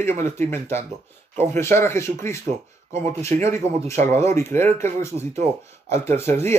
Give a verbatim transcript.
yo me lo estoy inventando. Confesar a Jesucristo como tu Señor y como tu Salvador y creer que Él resucitó al tercer día.